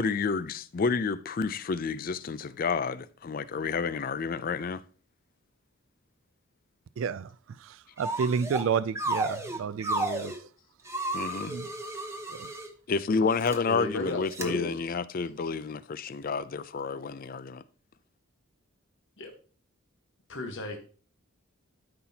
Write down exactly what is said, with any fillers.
What are your what are your proofs for the existence of God? I'm like, are we having an argument right now? Yeah. Appealing to logic. Yeah. Logic rules. Mm-hmm. If you want to have an argument with me, then you have to believe in the Christian God. Therefore, I win the argument. Yep. Proves I